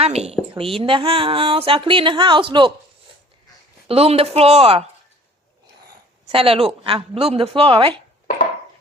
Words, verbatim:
Mommy, clean the house. Ah, clean the house ลูก Loom the floor ใช่แล้วลูกอ่ะ Loom the floor ไว้